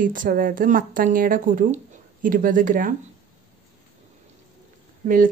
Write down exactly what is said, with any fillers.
seeds അതായത് മത്തങ്ങയുടെ കുരു ഇരുപത് ഗ്രാം, വെളുത്ത